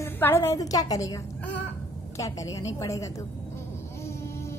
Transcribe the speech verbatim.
पढ़ नहीं तो क्या करेगा? क्या करेगा? नहीं पढ़ेगा तो